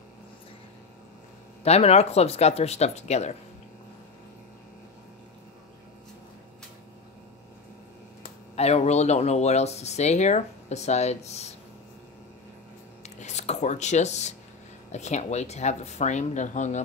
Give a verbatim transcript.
Diamond Art Club's got their stuff together. I don't really don't know what else to say here, besides it's gorgeous. I can't wait to have it framed and hung up.